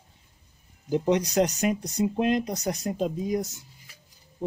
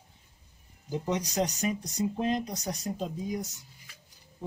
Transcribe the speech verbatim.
Depois de sessenta, cinquenta, sessenta dias,